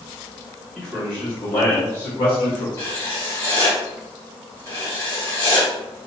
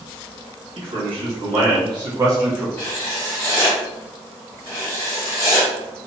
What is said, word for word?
He furnishes the land sequestered from